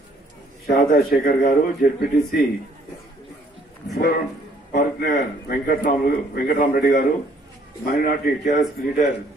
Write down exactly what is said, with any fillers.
శారదా శేఖర్ గారు, ZPTC park Nagar Venkataramulu Venkatarama Reddy గారు, minority TRS leader